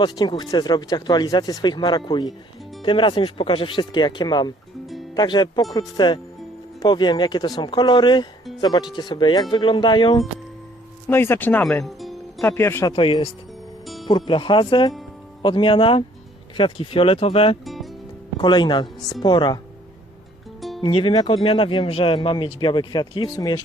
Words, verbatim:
W odcinku chcę zrobić aktualizację swoich marakuli. Tym razem już pokażę wszystkie, jakie mam. Także pokrótce powiem, jakie to są kolory. Zobaczycie sobie, jak wyglądają. No i zaczynamy. Ta pierwsza to jest Purple Haze, odmiana, kwiatki fioletowe. Kolejna spora. Nie wiem jaka odmiana, wiem, że mam mieć białe kwiatki. W sumie jeszcze